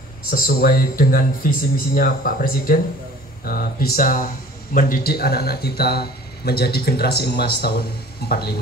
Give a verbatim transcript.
sesuai dengan visi misinya Pak Presiden, uh, bisa mendidik anak-anak kita menjadi generasi emas tahun empat puluh lima.